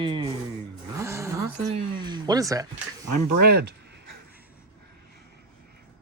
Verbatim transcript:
Nothing. What is that? I'm bread.